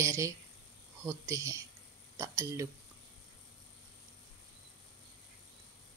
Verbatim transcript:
गहरे होते हैं। ताल्लुक